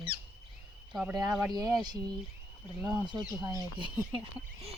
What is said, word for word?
તો આપણે આ વાડીએ આવ્યા છીએ, આપણે લણ સોતું ખાઈએ હતી